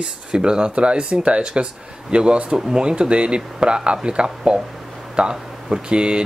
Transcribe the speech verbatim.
fibras naturais e sintéticas, e eu gosto muito dele para aplicar pó, tá? Porque